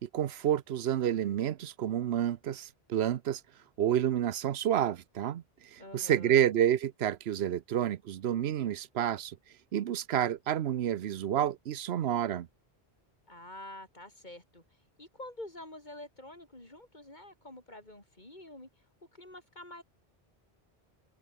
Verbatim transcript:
e conforto usando elementos como mantas, plantas ou iluminação suave, tá? O Uhum. segredo é evitar que os eletrônicos dominem o espaço e buscar harmonia visual e sonora. Ah, tá certo. E quando usamos eletrônicos juntos, né, como para ver um filme, o clima fica mais